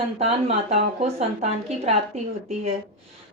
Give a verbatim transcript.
संतान माताओं को संतान की प्राप्ति होती है।